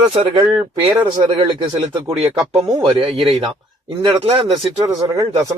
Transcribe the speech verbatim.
சிற்றரசர்கள் பேரரசர்களுக்கு செலுத்தக்கூடிய கப்பமும் இறைதான். இந்த இடத்துல அந்த சிற்றரசர்கள் தச